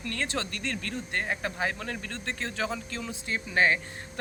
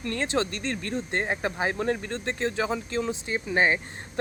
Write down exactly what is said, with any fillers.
নিয়েছো দিদির বিরুদ্ধে, একটা ভাই বোনের বিরুদ্ধে কেউ যখন কেউ স্টেপ নেয়